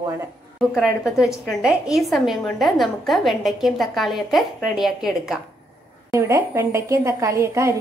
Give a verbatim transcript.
Cooker അടുപ്പത്ത് വെച്ചിട്ടുണ്ട്. ഈ സമയം കൊണ്ട് നമുക്ക് വെണ്ടയ്ക്കയും തക്കാളിയൊക്കെ റെഡിയാക്കി എടുക്കാം. ഇവിടെ വെണ്ടയ്ക്കയും തക്കാളിയൊക്കെ